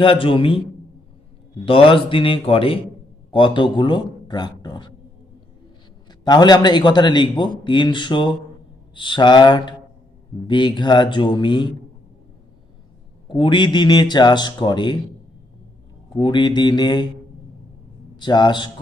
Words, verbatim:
বিঘা জমি দশ দিনে করে কতগুলো ট্রাক্টর? তাহলে আমরা এই কথাটা লিখব, তিনশো ষাট বিঘা জমি কুড়ি দিনে চাষ করে কুড়ি দিনে চাষ